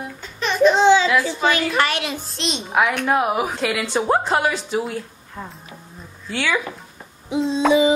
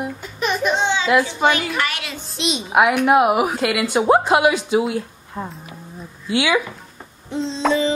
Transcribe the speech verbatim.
That's funny. Hide and seek. I know. Kaden, so what colors do we have here? Blue.